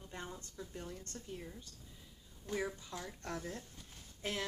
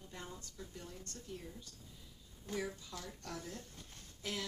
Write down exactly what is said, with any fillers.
balance for billions of years. We're part of it. And